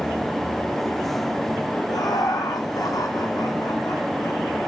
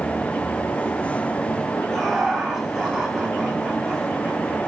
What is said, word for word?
(no speech)